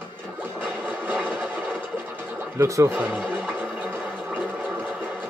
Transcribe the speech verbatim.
Looks so funny.